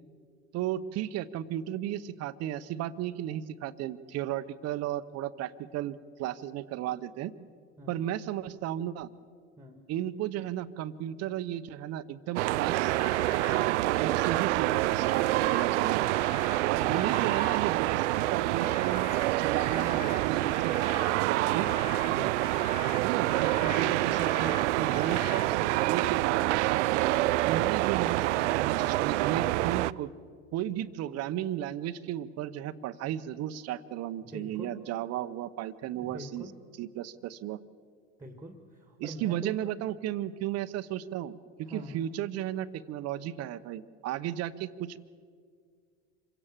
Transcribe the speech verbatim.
तो ठीक है, कंप्यूटर भी ये सिखाते हैं, ऐसी बात नहीं है कि नहीं सिखाते हैं, थियोरेटिकल और थोड़ा प्रैक्टिकल क्लासेस में करवा देते हैं। पर हम्म। मैं समझता हूँ ना, हम्म। इनको जो है ना कंप्यूटर और ये जो है ना एकदम क्लास एक से ही सिखाना स्टार्ट करना चाहिए। और इन्हें जो है ना ये बेसिक ऑपरेशन चलाना और अपना ये सब एक है ना, मतलब कंप्यूटर के साथ काम करना, वो सब सिखाने के बाद इन्हें जो है नेक्स्ट इन्हें कोई को, कोई भी प्रोग्रामिंग लैंग्वेज के ऊपर जो है पढ़ाई जरूर स्टार्ट करवानी चाहिए बिल्कुल। यार। जावा हुआ, पाइथन हुआ, सी बिल्कुल। सी प्लस प्लस हुआ। बिल्कुल। और इसकी मैं तो। वजह मैं बताऊं क्यों क्यों मैं ऐसा सोचता हूँ, क्योंकि हाँ हाँ। फ्यूचर जो है ना टेक्नोलॉजी का है भाई। आगे जाके कुछ